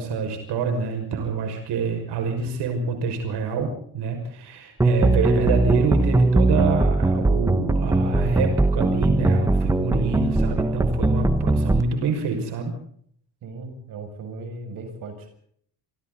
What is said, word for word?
essa história, né? Então eu acho que além de ser um contexto real, né? É verdadeiro e teve toda a, a, a época ali, né? O figurino, sabe? Então foi uma produção muito bem feita, sabe? Sim, é um filme bem forte.